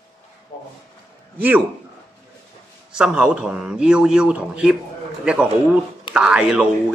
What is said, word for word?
腰，心口同腰腰同 hip 一個好大路嘅